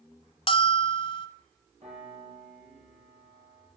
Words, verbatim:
(no speech)